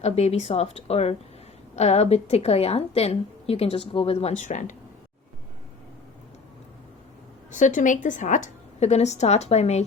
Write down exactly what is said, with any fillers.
a baby soft or a bit thicker yarn, then you can just go with one strand. So to make this hat, we're going to start by making